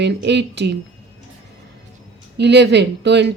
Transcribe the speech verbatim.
eighteen, eleven, twenty.